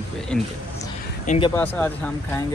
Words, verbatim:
इनके इनके पास आज हम खाएंगे